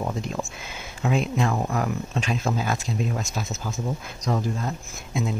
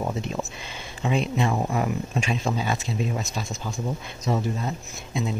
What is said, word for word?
all the deals. Alright, now um, I'm trying to film my ad scan video as fast as possible, so I'll do that, and then